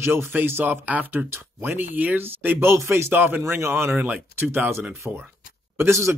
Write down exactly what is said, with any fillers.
Joe face off after twenty years? They both faced off in Ring of Honor in like two thousand four. But this was a